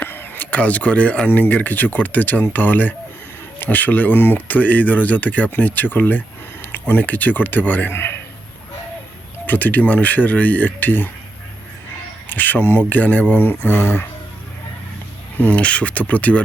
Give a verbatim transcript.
কাজ করে আর্নিংয়ের কিছু করতে চান, তাহলে আসলে উন্মুক্ত এই দরজা থেকে আপনি ইচ্ছে করলে অনেক কিছু করতে পারেন। প্রতিটি মানুষের এই একটি সম্যক জ্ঞান এবং সুপ্ত প্রতিভা